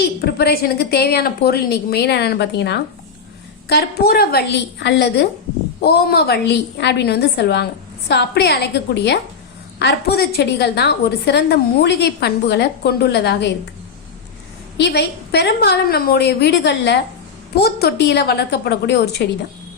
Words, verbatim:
ப்ரிப்பரேஷனுக்கு தேவையான பொருள் இன்னைக்கு மெயினாக என்னென்னு பார்த்தீங்கன்னா கற்பூரவள்ளி அல்லது ஓமவள்ளி அப்படின்னு வந்து சொல்லுவாங்க. ஸோ அப்படி அழைக்கக்கூடிய அற்புத செடிகள் தான் ஒரு சிறந்த மூலிகை பண்புகளை கொண்டுள்ளதாக இருக்கு. இவை பெரும்பாலும் நம்முடைய வீடுகளில் பூத்தொட்டியில வளர்க்கப்படக்கூடிய ஒரு செடி தான்.